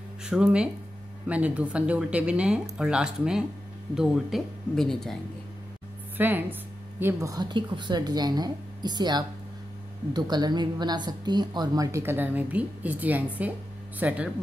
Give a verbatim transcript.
शुरू में मैंने दो फंदे उल्टे बिने हैं और लास्ट में दो उल्टे बिने जाएंगे। फ्रेंड्स, ये बहुत ही खूबसूरत डिज़ाइन है। इसे आप दो कलर में भी बना सकती हैं और मल्टी कलर में भी इस डिज़ाइन से स्वेटर